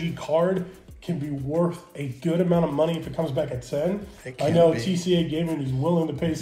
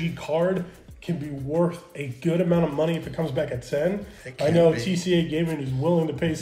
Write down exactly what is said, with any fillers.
G card can be worth a good amount of money if it comes back at ten. I know be. T C A Gaming is willing to pay